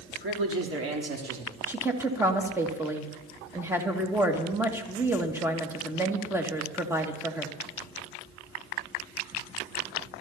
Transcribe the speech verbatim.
privileges their ancestors. She kept her promise faithfully and had her reward in much real enjoyment of the many pleasures provided for her.